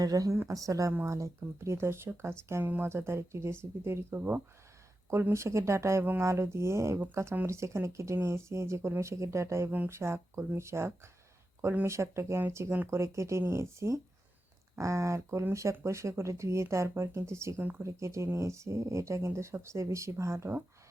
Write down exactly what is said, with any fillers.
রহিম আসসালামু আলাইকুম প্রিয় দর্শক, আজকে আমি মজাদার একটি রেসিপি তৈরি করব। কলমি শাকের ডাঁটা এবং আলু দিয়ে এবং কাঁচামরিচ এখানে কেটে নিয়েছি। এই যে কলমি শাকের ডাঁটা এবং শাক, কলমি শাক কলমি শাকটাকে আমি চিকন করে কেটে নিয়েছি। আর কলমি শাক পরিষ্কার করে ধুয়ে তারপর কিন্তু চিকন করে কেটে নিয়েছি। এটা কিন্তু সবচেয়ে বেশি ভালো।